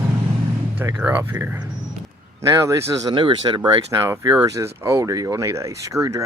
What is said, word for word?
Take her off here. Now this is a newer set of brakes. Now if yours is older, you'll need a screwdriver.